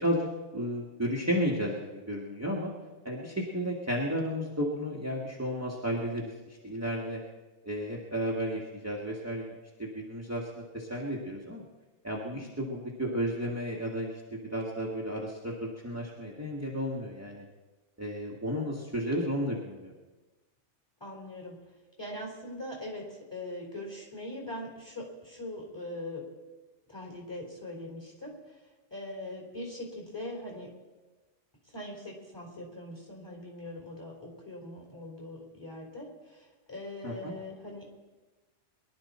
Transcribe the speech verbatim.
biraz, ııı, görüşemeyeceğiz gibi görünüyor ama, hani, bir şekilde kendi aramızda bunu, "Ya, bir şey olmaz, hallederiz, işte, ileride, eee, hep beraber yaşayacağız." vesaire gibi, işte, birbirimizi aslında teselli ediyoruz ama, ya, bu, işte, buradaki özleme ya da, işte, biraz daha, böyle, ara sıra hırçınlaşmaya da engel olmuyor, yani. Eee, onu nasıl çözeriz onu da bilmiyorum. Anlıyorum. Yani, aslında evet, eee, görüşmeyi ben şu şu, ııı, tahlilde söylemiştim. Eee, bir şekilde, hani, sen yüksek lisans yapıyormuşsun, hani, bilmiyorum o da okuyor mu olduğu yerde. Hı hı. Eee, hani